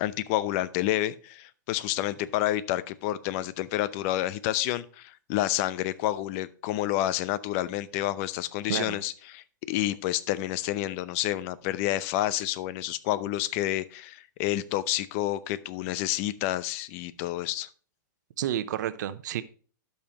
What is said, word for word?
anticoagulante leve, pues justamente para evitar que por temas de temperatura o de agitación la sangre coagule como lo hace naturalmente bajo estas Claro. condiciones y pues termines teniendo, no sé, una pérdida de fases o en esos coágulos quede el tóxico que tú necesitas y todo esto. Sí, correcto, sí.